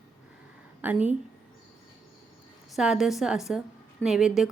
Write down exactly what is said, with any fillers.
आणि साधंसं असं नैवेद्य